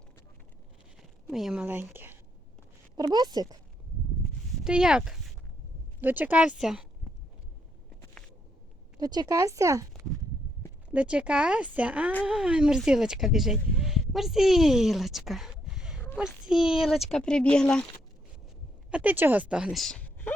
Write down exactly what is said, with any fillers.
Моє маленьке. Барбосик, ти як? Дочекався? Дочекався? Дочекався? Ай, Мурзілочка біжить. Мурзілочка. Мурзілочка прибігла. А ти чого стогнеш?